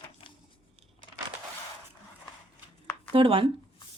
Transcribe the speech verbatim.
Third one,